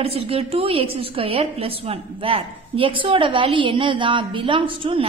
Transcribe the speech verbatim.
கிடைச்சிருக்கு two x square plus one where x ஓட value என்னதான் belongs to